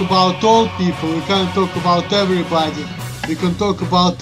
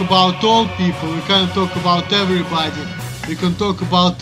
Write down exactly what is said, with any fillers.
About all people, we can talk about everybody, we can talk about